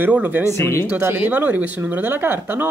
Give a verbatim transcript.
roll ovviamente sì, con il totale sì. dei valori, questo è il numero della carta, no?